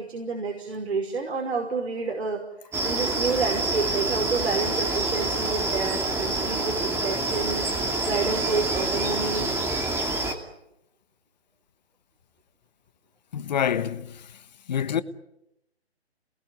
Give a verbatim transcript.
teaching the next generation on how to read uh, in this new landscape, like how to balance efficiency with depth and speed with intention, guidance with autonomy. Right. Literacy